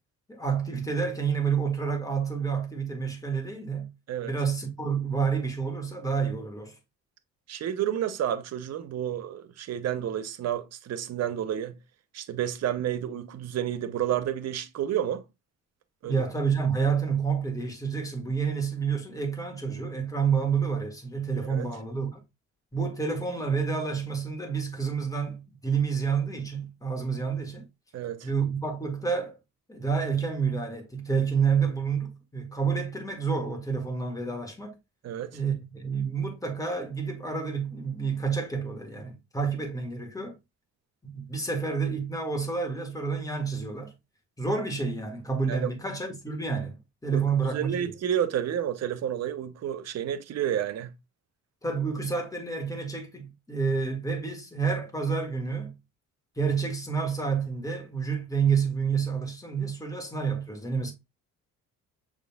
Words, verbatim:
Aktivite derken yine böyle oturarak atıl bir aktivite meşgale değil de Evet. biraz sporvari bir şey olursa daha iyi olur olsun. Şey durumu nasıl abi çocuğun bu şeyden dolayı sınav stresinden dolayı işte beslenmeydi, uyku düzeniydi. Buralarda bir değişiklik oluyor mu? Öyle. Ya tabii canım, hayatını komple değiştireceksin. Bu yeni nesil biliyorsun ekran çocuğu. Ekran bağımlılığı var hepsinde. Telefon Evet. bağımlılığı var. Bu telefonla vedalaşmasında biz kızımızdan dilimiz yandığı için, ağzımız yandığı için Evet. bu ufaklıkta daha erken müdahale ettik. Telkinlerde bulunduk. E, Kabul ettirmek zor o telefondan vedalaşmak. E, Evet. e, mutlaka gidip arada bir, bir kaçak yapıyorlar yani. Takip etmen gerekiyor. Bir seferde ikna olsalar bile sonradan yan çiziyorlar. Zor bir şey yani kabullen. Yani Birkaç ay sürdü yani. Telefonu uyku bırakma düzenini şeyi. etkiliyor tabii değil mi? O telefon olayı uyku şeyini etkiliyor yani. Tabii uyku saatlerini erkene çektik e, ve biz her pazar günü gerçek sınav saatinde vücut dengesi bünyesi alışsın diye çocuğa sınav yaptırıyoruz. Deneme